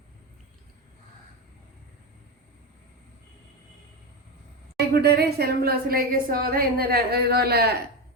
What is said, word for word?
കൂട്ടുകാരെ, ശരം ബ്ലൗസിലേക്ക് സ്വാഗതം. ഇന്ന് ഇതുപോലെ